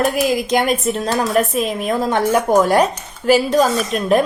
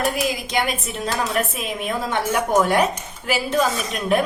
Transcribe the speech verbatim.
വേവിക്കാൻ വെച്ചിരുന്ന നമ്മുടെ സേമിയ ഒന്ന് നല്ല പോലെ വെന്ത് വന്നിട്ടുണ്ട്.